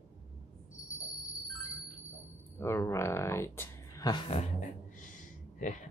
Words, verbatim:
All right.